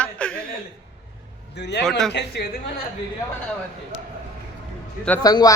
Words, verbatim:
दुनिया प्रसंग